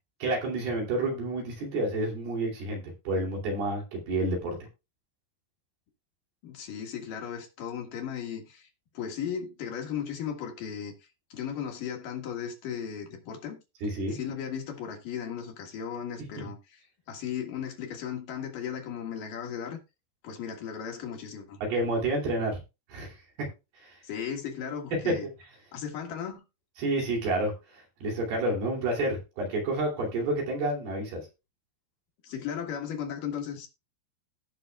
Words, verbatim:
que el acondicionamiento del rugby muy distinto y a veces es muy exigente por el mismo tema que pide el deporte. Sí, sí, claro, es todo un tema y pues sí, te agradezco muchísimo porque yo no conocía tanto de este deporte. Sí, Sí sí. lo había visto por aquí en algunas ocasiones, pero así una explicación tan detallada como me la acabas de dar, pues mira, te lo agradezco muchísimo. A que me motive a entrenar. Sí, sí, claro, porque hace falta, ¿no? Sí, sí, claro. Listo, Carlos, ¿no? Un placer. Cualquier cosa, cualquier duda que tengas, me avisas. Sí, claro, quedamos en contacto entonces.